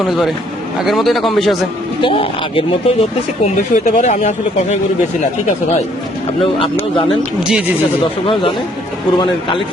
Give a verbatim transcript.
আগের মতোই না কম বেশি আছে? আগের মতোই ধরতেছি, কম বেশি হতে পারে। আমি আসলে কথাই গরু বেশি না, ঠিক আছে ভাই? আপনিও আপনিও জানেন। জি জি জি, দর্শক ভাই জানে কুরবানির কালেকশন